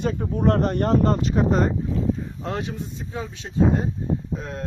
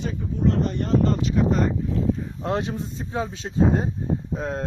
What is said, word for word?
Özellikle buralardan yandan çıkartarak ağacımızı spiral bir şekilde e,